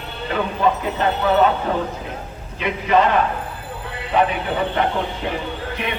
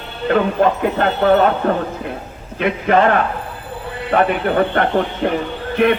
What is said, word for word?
এবং পক্ষে থাকবার অর্থ হচ্ছে যে যারা তাদেরকে হত্যা করছে, যে